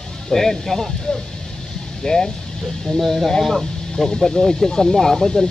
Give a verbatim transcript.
Jen, coba. Jen. Mana dah. Kau kepat roi cek sama apa tu?